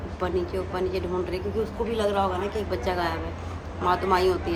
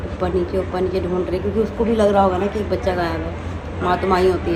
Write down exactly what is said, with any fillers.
ऊपर नीचे ऊपर नीचे ढूंढ रही, क्योंकि उसको भी लग रहा होगा ना कि एक बच्चा गायब है। माँ तो माँ ही होती है।